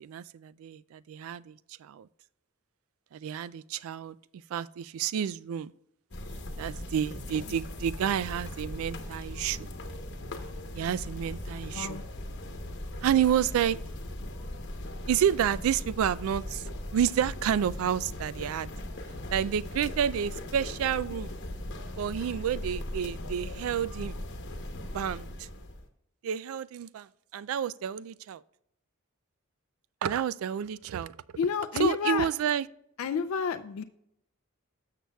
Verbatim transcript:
They now say that they that they had a child. That they had a child. In fact, if you see his room, that the the, the, the guy has a mental issue. He has a mental issue. And he was like, is it that these people have not reached that kind of house that they had? Like they created a special room for him where they, they, they held him bound. They held him bound. And that was their only child. And that was their only child. You know, I so never, it was like I never be,